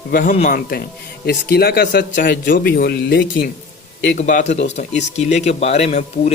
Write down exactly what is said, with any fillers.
वह हम मानते हैं। इस किला का सच चाहे जो भी हो, लेकिन एक बात है दोस्तों, इस किले के बारे में पूरे